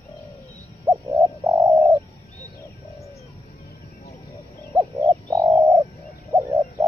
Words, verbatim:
(no speech)